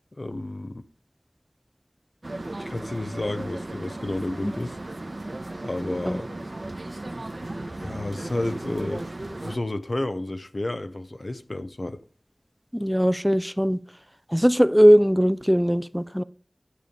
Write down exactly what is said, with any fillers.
Ähm, ich kann es dir nicht sagen, was, was genau der Grund ist. Aber ja, es ist halt, äh, es ist auch sehr teuer und sehr schwer, einfach so Eisbären zu halten. Ja, wahrscheinlich schon. Es wird schon irgendeinen Grund geben, denke ich mal. Keine